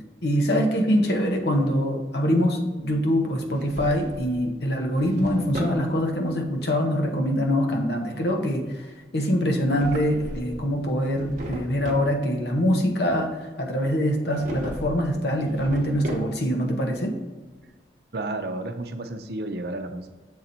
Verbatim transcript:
Y sabes que es bien chévere cuando abrimos YouTube o Spotify y el algoritmo, en función a las cosas que hemos escuchado, nos recomienda nuevos cantantes. Creo que es impresionante eh, cómo poder eh, ver ahora que la música a través de estas plataformas está literalmente en nuestro bolsillo, ¿no te parece? Claro, ahora es mucho más sencillo llegar a la música.